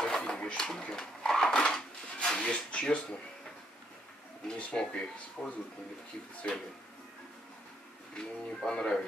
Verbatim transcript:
такие две штуки. Если честно, не смог я их использовать ни для каких целей. Ну, не понравились.